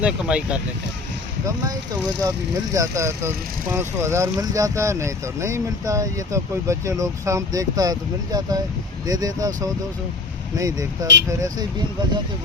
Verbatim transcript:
कमाई कर लेते हैं। कमाई तो वैसा अभी मिल जाता है तो पाँच सौ हज़ार मिल जाता है, नहीं तो नहीं मिलता है। ये तो कोई बच्चे लोग शाम देखता है तो मिल जाता है, दे देता है सौ दो सौ, नहीं देखता है फिर ऐसे ही बीन बजा के